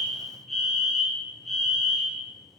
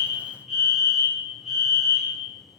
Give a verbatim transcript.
(no speech)